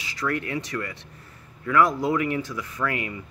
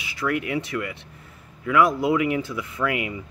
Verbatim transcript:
straight into it. You're not loading into the frame